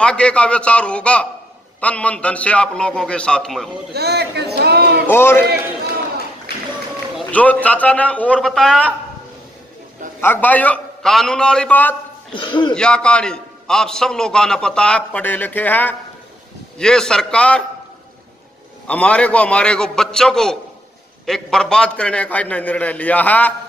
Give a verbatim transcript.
आगे का विचार होगा तन मन धन से आप लोगों के साथ में हो। और जो चाचा ने और बताया अग भाइयों कानून वाली बात या कहानी आप सब लोगों ने पता है, पढ़े लिखे हैं। ये सरकार हमारे को हमारे को बच्चों को एक बर्बाद करने का निर्णय लिया है।